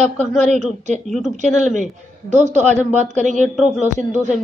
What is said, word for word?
आपका हमारे YouTube channel में। दोस्तों आज हम बात करेंगे ट्रोफ्लोसिन दो सौ